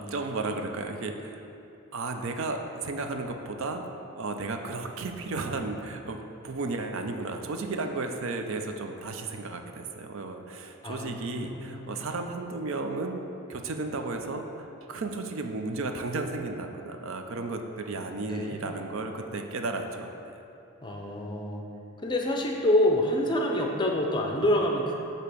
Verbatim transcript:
좀 뭐라 그럴까요? 이게 아 내가 생각하는 것보다 어 '내가 그렇게 필요한 어 부분이 아니구나.' 조직이란 것에 대해서 좀 다시 생각하게 됐어요. 어 아. 조직이 어 사람 한두 명은 교체된다고 해서 큰 조직에 뭐 문제가 당장 생긴다거나 아 그런 것들이 네. 아니라는 걸 그때 깨달았죠. 네. 어. 근데 사실 또 한 사람이 없다고 또 안 돌아가면 그